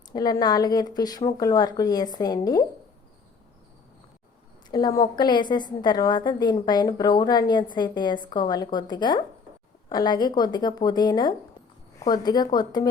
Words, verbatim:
ఇలా నాలుగైదు ఫిష్ ముక్కల వరకు చేసేయండి. ఇలా ముక్కలు వేసేసిన తర్వాత దీనిపైన బ్రౌన్ ఆనియన్స్ అయితే వేసుకోవాలి కొద్దిగా. అలాగే కొద్దిగా పుదీనా, కొద్దిగా కొత్తిమీర